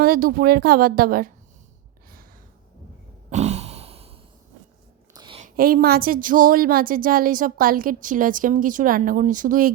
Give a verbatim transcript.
আমাদের দুপুরের খাবার দাবার। এই মাছের ঝোল, মাছের ঝাল এইসব কালকের ছিল, আজকে আমি কিছু রান্না করিনি, শুধু